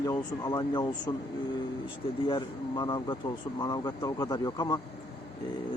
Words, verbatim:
olsun, Alanya olsun, işte diğer Manavgat olsun. Manavgat'ta o kadar yok ama